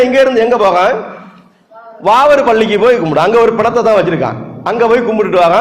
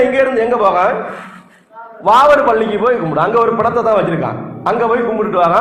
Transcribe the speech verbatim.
எங்க இருந்து எங்க போக வாவர் பள்ளிக்கு போய் கும்பிடு. அங்க ஒரு படத்தை தான் வச்சிருக்காங்க, அங்க போய் கும்பிட்டுட்டு வாங்க.